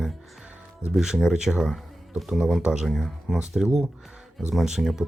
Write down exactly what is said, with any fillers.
збільшення рычага, тобто навантаження на стрілу, зменшення